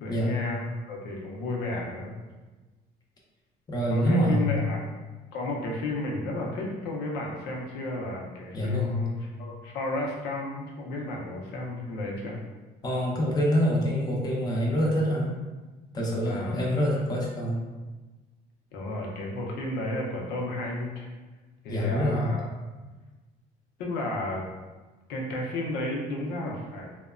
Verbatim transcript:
người Dạ. nghe rồi thì cũng vui vẻ nữa. Rồi Còn nếu phim mà, Kim Lệ này, có một cái phim mình rất là thích, không biết bạn xem chưa, là cái dạ phim vâng. Forrest Gump, không biết bạn có xem phim đấy chưa? Ờ, cái bộ phim đó là một trong những bộ phim mà em rất là thích anh. Thật sự là À, em rất là thích Forrest Gump. đúng rồi, cái bộ phim đấy là của Tom Hanks. Thì Dạ đúng rồi. à, tức là cái cái phim đấy đúng ra là phải